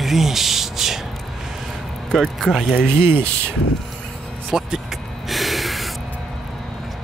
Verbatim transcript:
Вещь. Какая вещь. Сладенько.